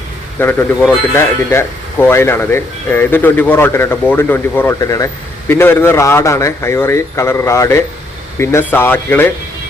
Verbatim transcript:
ഇതാണ് twenty four വോൾട്ടിൻ്റെ ഇതിൻ്റെ കോയിലാണത്. ഇത് ട്വൻറ്റി ഫോർ വോൾട്ട് കേട്ടോ, ബോർഡും ട്വൻറ്റി ഫോർ വോൾട്ട് തന്നെയാണ്. പിന്നെ വരുന്നത് റാഡാണ്, ഐവറി കളർ റാഡ്. പിന്നെ സാക്കിള്,